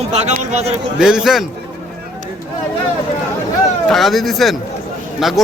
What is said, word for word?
দিয়ে দিচ্ছেন, টাকা দিয়ে দিচ্ছেন না?